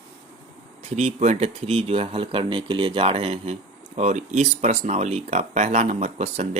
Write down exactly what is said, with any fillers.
three point three जो है हल करने के लिए जा रहे हैं और इस प्रश्नावली का पहला नंबर क्वेश्चन